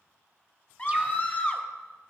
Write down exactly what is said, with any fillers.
(no speech)